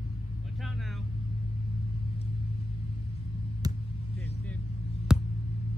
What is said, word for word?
Watch out now.